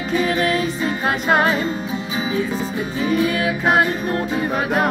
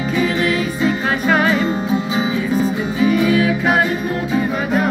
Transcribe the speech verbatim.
Kidding, sick, I time. Ist mit dir kann ich motivieren.